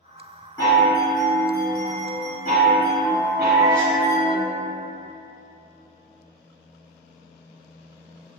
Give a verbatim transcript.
(no speech)